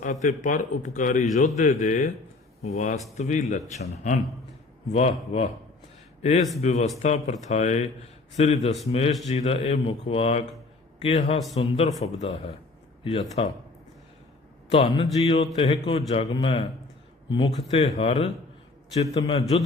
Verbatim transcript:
ਅਤੇ ਪਰ ਉਪਕਾਰੀ ਯੋਧੇ ਦੇ ਵਾਸਤਵੀ ਲੱਛਣ ਹਨ। ਵਾਹ ਵਾਹ। ਇਸ ਵਿਵਸਥਾ ਪ੍ਰਥਾਏ ਸ੍ਰੀ ਦਸਮੇਸ਼ ਜੀ ਦਾ ਇਹ ਮੁੱਖ ਵਾਕ ਕਿਹਾ ਸੁੰਦਰ ਫਬਦਾ ਹੈ। ਯਥਾ ਧਨ ਜੀਓ ਤਿਹ ਕੋ ਜਗ ਮੈਂ ਮੁਖ ਤੇ ਹਰ ਚਿਤ ਮੈਂ ਜੁਧ